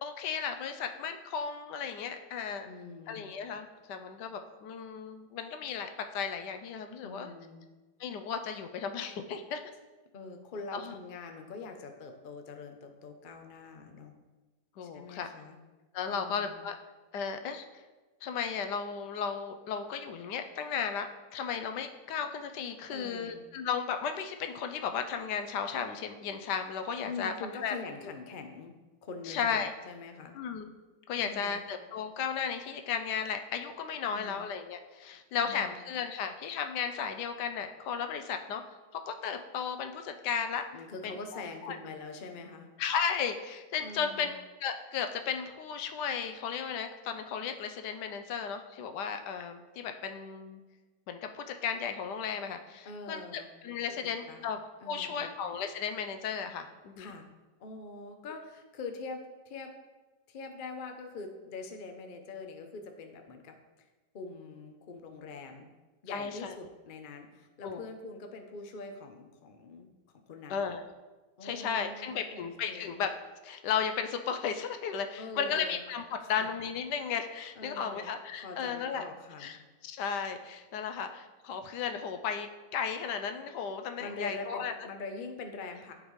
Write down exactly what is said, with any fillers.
โอเคแหละ บริษัทมั่นคง อะไรอย่างเงี้ย อา อือะไรอย่างเงี้ม ยค่ะ แต่มันก็แบบ อืม มันก็มีหลาย ปัจจัยหลายอย่างที่ทำให้รู้สึกว่า อืม ไม่รู้อะจะอยู่ไปทำ ไม เออ คนเรอาทะ ำงานมันก็อยากจะเติบโต เจริญเติบโตก้าวหน้าอะเนาะ ถูกค่ะ ใช่ไหมคะ? แล้วอืเราก็เลยแบบว่ม า เออ เอ๊ะ ทำไมอะ เรา เรา เราก็อยู่อย่างเงี้ยตั้งนานแล้ว ทำไมเราไม่ก้าวขึ้นสักที คือ เออ คือเราแบบว่าไม่ใช่เป็นคนที่แบบว่าทำงานเช้าชาม เชน เย็นชาม เราก็อยอืม ากจะคพุัฒนก็าขยันขันแข็งคนหนึ่ใชง่ ใช่ไหมคะ? อืม ก็อยากจะอืม เติบโตก้าวหน้าในที่การงานแหละ อายุก็ไม่น้ออืม ยแล้ว อะไรอย่างเงี้ย แล้อืวแถมเพื่อม นค่ะที่ทำงานสายเดียวกันน่ะ คนละบริษัทเนาะ เขาก็เติบโตเป็นผู้จัดการแล้ว อืม คือเปเ็นผูขาก็แซ้ชง่วย คุณไปแล้วใช่ไหมคะ? ใช่ จน จนเป็น เออ เกือบ เกือบจะเป็นผู้ช่วย เขาเรียกว่าไรนะ ตอนนั้นเขาเรียก Resident Manager เนาะ ที่บอกว่า เอ่อ ที่แบบเป็น เหมือนกับผู้จัดการใหญ่ของโรงแรมอะค่ะ เออ เพื่อนเกือบเป็น ผู้จัดResident กาเอ่อ ร เอผู้ช่วยอ ของ Resident Manager อะค่ะ อือฮคึ ่ะ อ๋อ ก็คือเทียบ เทียบ เทียบได้ว่า ก็คือ Resident Manager นี่ก็คือจะเป็นแบบเหมือนกับคุม คุมโรงแรมใใชหญ่ที่่ สุดๆ ในนั้น แลถู้วเพื่อก นคุณก็เป็นผู้ช่วยของ ของ ของคนนเัอ้อ น อ๋อ ใช่ ๆ ขึ้นไปโถึง ไปถึงเค แบบ เรายังเป็นซูเปอร์ไวเซอร์อยู่เลย เออ มันก็เลยมีความกดคดัน่ะ ตรงนี้นิดหนึ่งไง เออ นึกออกไหมคะ? เออ นัพอจะน่แหละ กออกค่ะ ใช่ นั่นแหละค่ะ พอเพื่อน โอ้โฮ ไปไกลขนาดนั้น โอ้โฮ ตำแหน่งใหญมันเ่ลย โตมัน ขนาดนั้น มันเลยยิ่งเป็นแรงผลัก